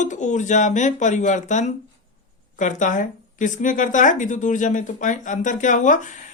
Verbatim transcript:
ऊर्जा में परिवर्तन करता है। किसमें करता है? विद्युत ऊर्जा में। तो अंतर क्या हुआ?